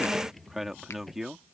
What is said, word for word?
cried out Pinocchio.